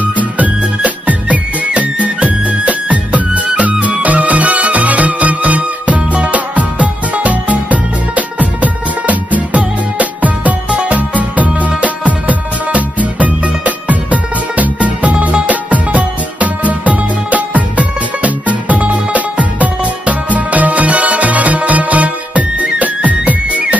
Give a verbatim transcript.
(no speech)